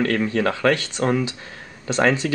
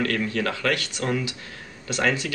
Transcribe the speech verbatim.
eben hier nach rechts und das einzige